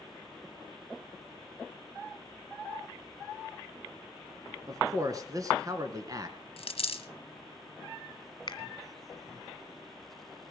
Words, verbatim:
Of course, this cowardly act